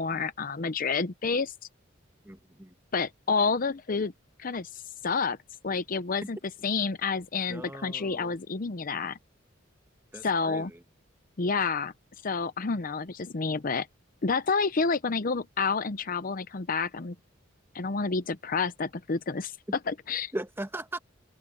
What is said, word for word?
more uh, Madrid based, Mhm. but all the food kind of sucked. Like it wasn't the same as in the country I No, was eating it at. that's So crazy. yeah, so I don't know if it's just me, but that's how I feel like when I go out and travel and I come back, I'm I don't want to be depressed that the food's gonna suck.